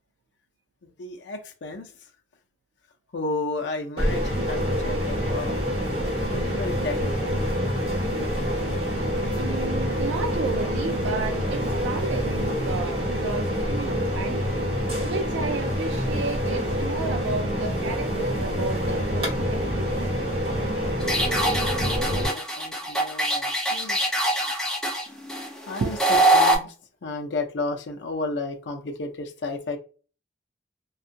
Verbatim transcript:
The expense, oh, I managed a journey of difficult technical execution. Mm, not overly, but it's starting uh, because it feels right, which I appreciate. It's more about the character than about the political Yeah, see, I sometimes uh, get lost in overly complicated sci-fi